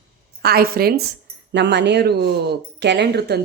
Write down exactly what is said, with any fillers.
hi friends, ನಮ್ಮ ಮನೆಯವರು calendar ತಂದು